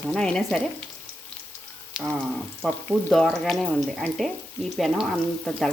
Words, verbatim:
అయినా సరే పప్పు దోరగానే ఉంది, అంటే ఈ పెనం అంత